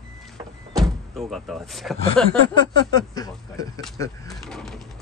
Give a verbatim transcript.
どうかったわですか。ばっかり